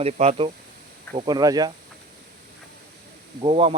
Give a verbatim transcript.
मध्ये पाहतो कोकण राजा गोवा